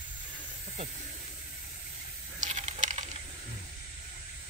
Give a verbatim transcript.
Betul.